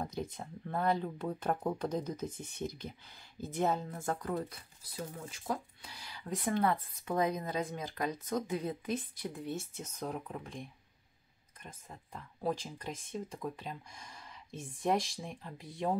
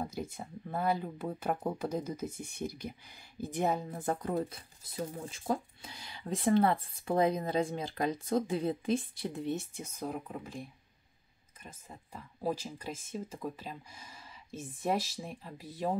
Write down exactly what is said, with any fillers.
Смотрите, на любой прокол подойдут эти серьги. Идеально закроют всю мочку. восемнадцать с половиной размер кольцо, две тысячи двести сорок рублей. Красота. Очень красивый, такой прям изящный объем.